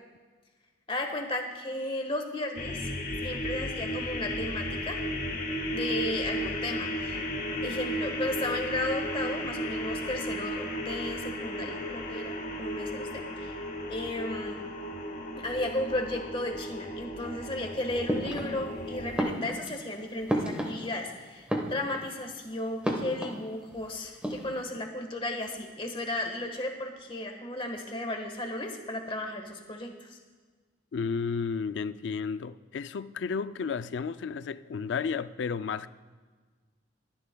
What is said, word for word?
Da cuenta que los viernes siempre hacía como una temática de algún tema. Ejemplo, cuando estaba en grado octavo, más o menos tercero de secundaria, creo que era, como me dice usted, eh, había como un proyecto de China. Entonces había que leer un libro y referente a eso se hacían diferentes actividades. Dramatización, que dibujos, que conocer la cultura y así. Eso era lo chévere porque era como la mezcla de varios salones para trabajar esos proyectos. Mm, ya entiendo. Eso creo que lo hacíamos en la secundaria, pero más